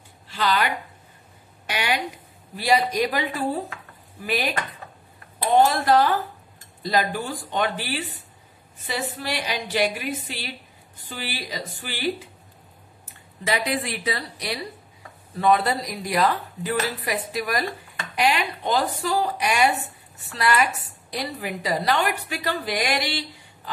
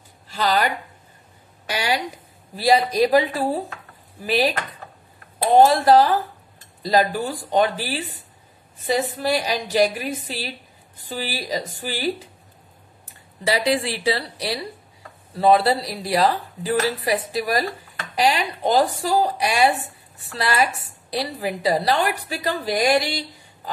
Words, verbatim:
hard, and we are able to make all the laddus or these sesame and jaggery seed sweet, uh, sweet that is eaten in northern India during festival and also as snacks in winter. Now it's become very